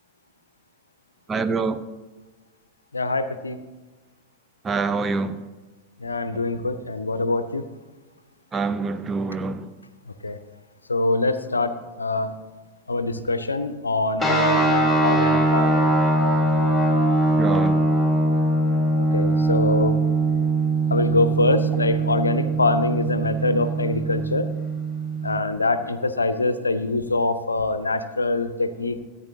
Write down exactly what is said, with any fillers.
Hi, bro. Yeah, hi Pratik. Hi, how are you? Yeah, I'm doing good. And what about you? I'm good too, bro. Okay, so let's start uh, our discussion on. Yeah, Okay, so I will go first. Like organic farming is a method of agriculture and that emphasizes the use of uh, natural technique